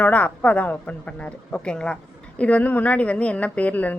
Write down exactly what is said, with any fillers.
என்னோட அப்பா தான் ஓப்பன் பண்ணார். ஓகேங்களா. இது வந்து முன்னாடி வந்து என்ன பேரில்